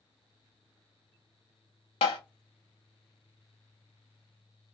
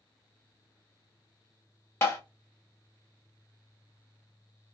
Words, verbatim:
(no speech)